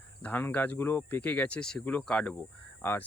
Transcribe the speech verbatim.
ধান গাছগুলো পেকে গেছে সেগুলো কাটবো। আর